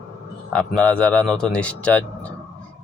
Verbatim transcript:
আপনারা যারা নতুন স্টার্ট